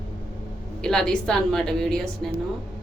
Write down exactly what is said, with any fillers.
ఇలా తీస్తాను అన్నమాట వీడియోస్ నేను.